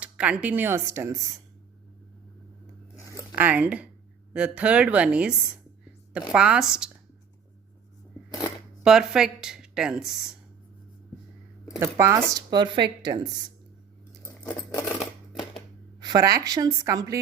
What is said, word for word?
continuous tense. And the third one is the past perfect tense. The past perfect tense. For actions completed